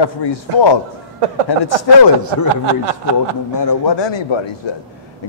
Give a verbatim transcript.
referee's fault. And it still is the referee's fault, no matter what anybody says.